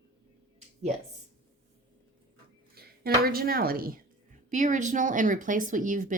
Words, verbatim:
Yes. And originality. Be original and replace what you've been